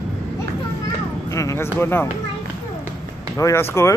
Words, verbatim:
Mm, let's go now. Go your school.